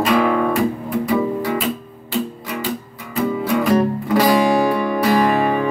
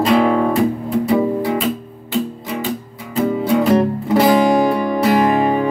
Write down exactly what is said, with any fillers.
(no speech)